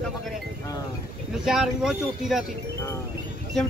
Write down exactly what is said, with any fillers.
ਬੱਕਰੇ ਹਾਂ ਨਚਾਰ ਵੀ ਬਹੁਤ ਝੋਟੀ ਦਾ ਸੀ ਹਾਂ